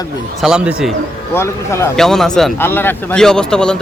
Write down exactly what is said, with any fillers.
সালাম দিছি। ওয়ালাইকুম সালাম। কেমন আছেন? আল্লাহ রাখছে ভাই। কি অবস্থা বলেন?